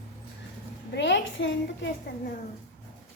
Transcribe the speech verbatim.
Breaks ఎందుకు వేస్తున్నావు?